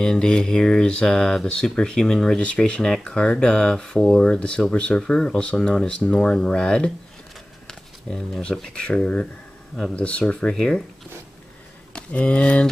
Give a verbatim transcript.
And here's uh, the Superhuman Registration Act card uh, for the Silver Surfer, also known as Norrin Radd. And there's a picture of the surfer here. And